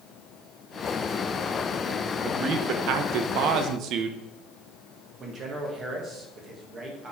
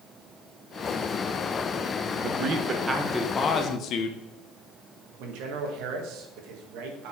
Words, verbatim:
A brief but active pause ensued when General Harris, with his right eye